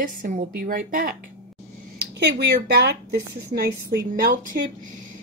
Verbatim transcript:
this and we'll be right back. Okay, we are back. This is nicely melted.